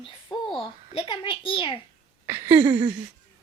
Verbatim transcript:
Fool, look at my ear.